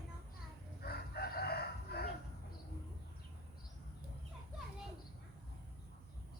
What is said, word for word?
(no speech)